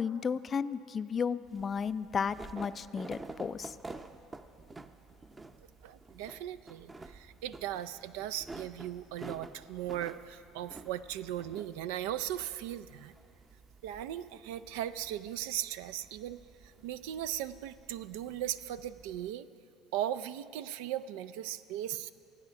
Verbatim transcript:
window can give your mind that much needed pause. Definitely. It does. It does give you a lot more of what you don't need. And I also feel that planning ahead helps reduce stress. Even making a simple to do list for the day or week can free up mental space.